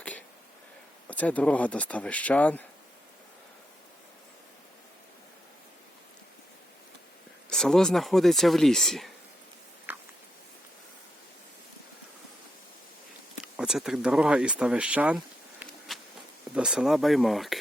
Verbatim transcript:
Оце дорога до Ставищан. Село знаходиться в лісі. Оце так дорога із Ставищан до села Баймак.